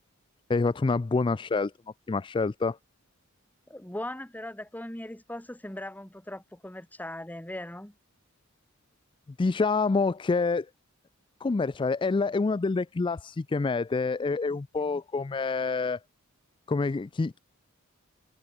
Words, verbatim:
E hai fatto una buona scelta, un'ottima scelta. Buono, però da come mi hai risposto sembrava un po' troppo commerciale, vero? Diciamo che commerciale è, la- è una delle classiche mete, è, è un po' come, come chi,